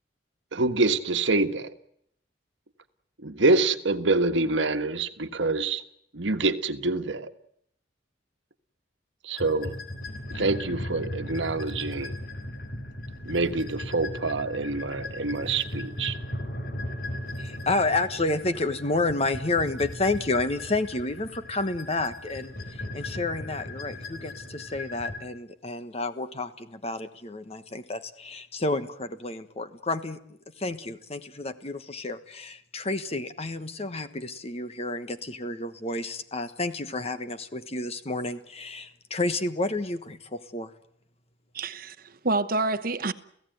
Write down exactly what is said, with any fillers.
who gets to say that? This ability matters because you get to do that. So thank you for acknowledging maybe the faux pas in my in my speech. Oh, actually, I think it was more in my hearing, but thank you. I mean, thank you, even for coming back and, and sharing that. You're right. Who gets to say that? And, and uh, we're talking about it here, and I think that's so incredibly important. Grumpy, thank you. Thank you for that beautiful share. Tracy, I am so happy to see you here and get to hear your voice. Uh, thank you for having us with you this morning. Tracy, what are you grateful for? Well, Dorothy,